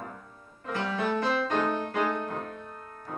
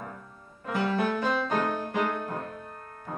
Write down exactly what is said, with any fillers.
(no speech)